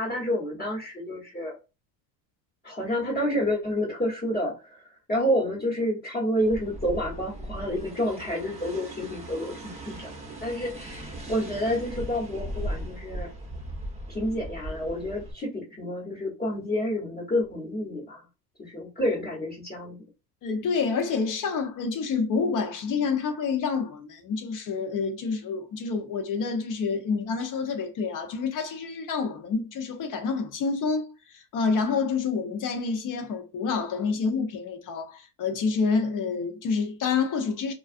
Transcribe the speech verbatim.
但是我们当时就是好像他当时也没有什么特殊的，然后我们就是差不多一个什么走马观花的一个状态，就是走走停停，走走停停这样。但是我觉得就是逛博物馆就是挺解压的，我觉得去比什么就是逛街什么的更有意义吧，就是我个人感觉是这样子。呃，对，而且上呃，就是博物馆，实际上它会让我们就是呃，就是就是我觉得就是你刚才说的特别对啊，就是它其实是让我们就是会感到很轻松，呃，然后就是我们在那些很古老的那些物品里头，呃，其实呃，就是当然获取知识。